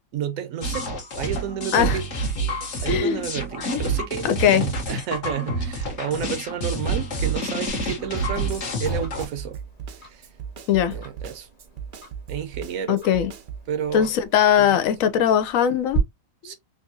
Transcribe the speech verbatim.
No te no sé, ahí es donde me Ah, perdí. Ahí es donde me perdí. Pero sí que ok. a una persona normal que no sabe que existen los rangos, él es un profesor. Ya. Eh, eso. Es ingeniero, Ok. pero Entonces está, está trabajando.